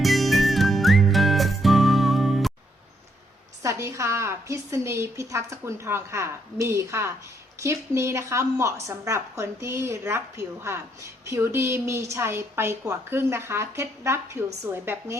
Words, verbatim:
สวัสดีค่ะพิษณีพิทักษ์สกุลทองค่ะมีค่ะคลิปนี้นะคะเหมาะสำหรับคนที่รักผิวค่ะผิวดีมีชัยไปกว่าครึ่งนะคะเคล็ดลับผิวสวยแบบ